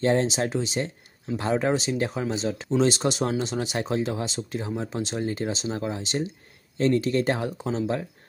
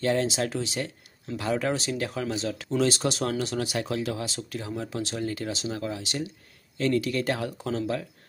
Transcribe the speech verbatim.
ইয়াৰ এনসাৰটো হৈছে ভাৰত আৰু চীন দেশৰ মাজত ঊনৈশ চৌৱন্ন চনত স্বাক্ষৰিত হোৱা চুক্তিৰ সময়ত পঞ্চশীল নীতি ৰচনা কৰা হৈছিল। এই নীতিকেইটা হল ক নম্বৰ